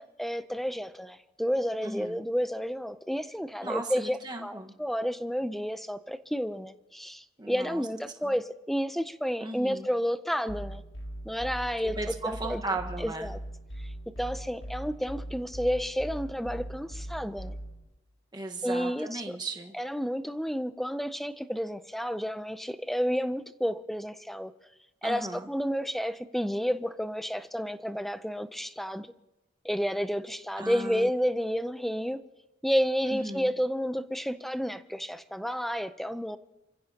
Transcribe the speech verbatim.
é trajeto, né, duas horas ida, Uhum. duas horas de volta. E assim, cara, eu Nossa, é perdia muito tempo. quatro horas do meu dia só pra aquilo, né. E era muita Nossa. coisa. E isso, tipo, em em Uhum. metrô lotado, né. Não era: "Ai, eu Super tô sentadinha". desconfortável, né. Exato. Então, assim, é um tempo que você já chega no trabalho cansada, né. E isso Exatamente. era muito ruim. Quando eu tinha que ir presencial, geralmente eu ia muito pouco presencial. Era só Aham. quando o meu chefe pedia, porque o meu chefe também trabalhava em outro estado, ele era de outro estado e às Ah. vezes ele ia no Rio, e aí a gente ia Uhum. todo mundo para o escritório, né, porque o chefe estava lá, ia ter almo